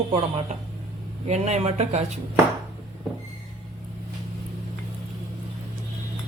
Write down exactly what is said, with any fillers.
போட மாட்டேன், எண்ணெய் மட்டும் காய்ச்சி ஊற்றி